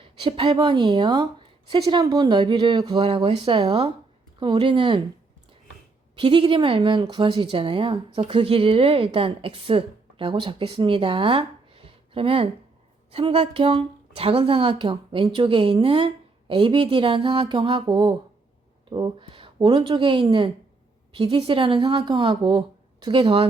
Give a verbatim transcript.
십팔 번이에요. 세질한 분 넓이를 구하라고 했어요. 그럼 우리는 비리 길이만 알면 구할 수 있잖아요. 그래서 그 길이를 일단 x라고 적겠습니다. 그러면 삼각형, 작은 삼각형 왼쪽에 있는 에이비디라는 삼각형하고 또 오른쪽에 있는 비디씨라는 삼각형하고 두 개 더하면